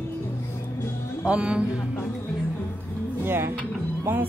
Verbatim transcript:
Um, yeah, one